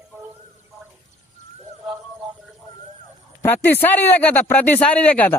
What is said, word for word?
ప్రతిసారి ఇదే కదా ప్రతిసారి ఇదే కదా